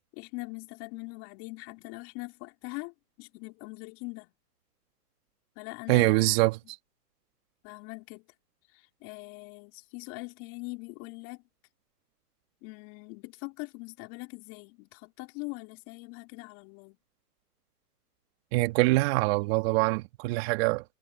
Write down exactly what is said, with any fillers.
احنا بنستفاد منه بعدين حتى لو احنا في وقتها مش بنبقى مدركين ده. فلا ايوه انا بالظبط. فاهمك جدا. آه في سؤال تاني بيقولك، مم، بتفكر في مستقبلك ازاي؟ بتخطط له ولا سايبها كده على الله؟ هي كلها على الله طبعا، كل حاجة